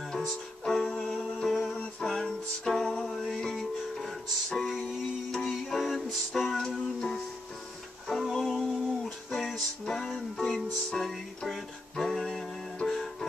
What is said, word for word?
Earth and sky, sea and stone, hold this land in sacred